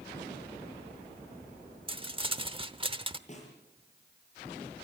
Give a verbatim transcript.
(no speech)